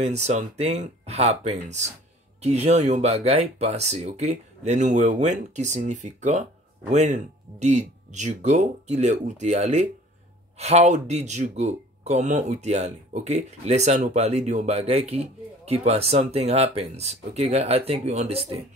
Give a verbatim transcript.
When something happens. Ki jan yon bagay pase, ok? Le nou we when ki signifika when did you go? Ki le ou te ale? How did you go? Comment ou te ale? Ok? Laisse nous parler de yon bagay qui qui passe. Something happens. Ok, guys? I think you understand.